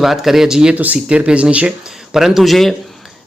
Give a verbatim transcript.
વાત કરીએ જઈએ તો સિત્તેર પેજની છે, પરંતુ જે